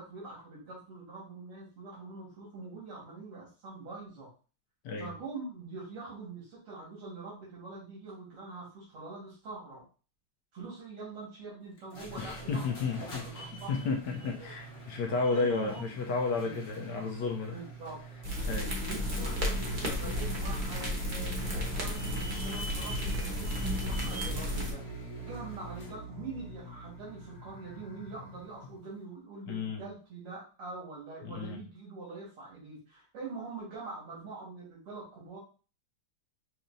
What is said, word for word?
بيضحك بالكاست ويضربوا الناس وياخدوا منهم فلوسهم ويقول يا فلانيه اساسا بايظه. ايوه فجم ياخدوا من الست العجوزه اللي ربت الولد دي ويكرهها فلوس، فالولد استغرب فلوس ايه يلا امشي يا ابني انت وهو لا مش متعود. ايوه مش متعود على كده، على الظلم ده. مين اللي يتحداني في القريه دي ومين يقدر يقف قدامي ويقول لي رجالتي لا ولا ولا يمد ايده ولا يرفع ايديه. المهم جمع مجموعه من الرجاله الكبار